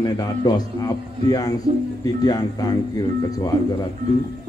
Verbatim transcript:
Nedados abdiang tiang tangkil kecuali ratu